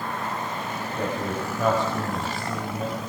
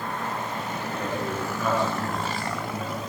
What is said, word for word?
That we're not